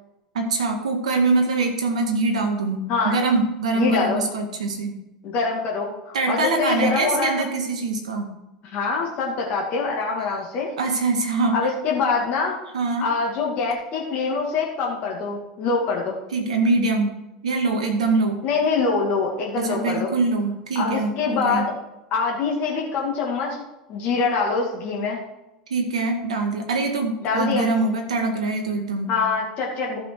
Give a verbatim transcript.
अच्छा, कुकर में मतलब एक चम्मच घी डाल दूं? हाँ, गरम गरम घी करो डालो, उसको अच्छे से। गरम करो। और तड़का जब ये लगाना है क्या गरम हो इसके रहा है, अंदर किसी चीज का? हाँ सब बताते हो आराम आराम से। अच्छा अच्छा। अब इसके बाद ना हाँ। आ, जो गैस की फ्लेम है उसे कम कर दो, लो कर दो। ठीक है, मीडियम या लो? एकदम लो? नहीं नहीं, लो लो, एकदम अच्छा लो कर दो। बिल्कुल लो, ठीक अब है, इसके हो गई। बाद आधी से भी कम चम्मच जीरा डालो इस घी में। ठीक है, डाल दिया। अरे ये तो डाल बहुत दिया। गर्म हो गया, तड़क रहा है ये तो एकदम। हाँ चट चट